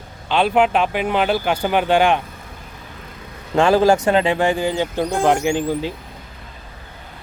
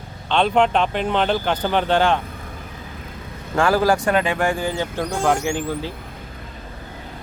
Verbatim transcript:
Alpha top end model customer ధర నాలుగు లక్షల డెబ్బై ఐదు వేలు చెప్తుండు, బార్గెనింగ్ ఉంది.